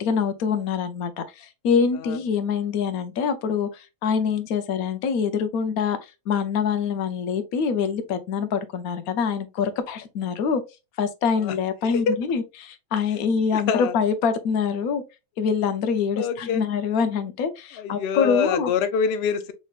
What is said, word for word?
గట్టిగా నవ్వుతూ ఉన్నారనమాట. ఏంటి ఆ! ఏమైంది అనంటే అప్పుడు ఆయనేం చేశారంటే ఎదురుగుండా మా అన్న వాళ్ళని వాళ్ళని లేపి వెళ్లి పెదనాన్న పడుకున్నారు కదా! ఆయనకి గురక పెడుతున్నారు. ఫస్ట్ ఆయన్ని లేపండి. ఆయి ఈ అందరూ ఆ! భయపడుతున్నారు. వీళ్ళందరూ ఓకే. ఏడుస్తున్నారు అనంటే అయ్యో! అప్పుడు ఆ గోరక విని మీరు సి